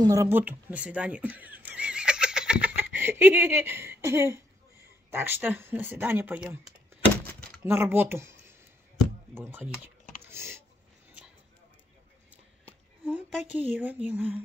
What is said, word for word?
На работу. До свидания. Так что, до свидания, пойдем. На работу будем ходить. Вот такие вот дела.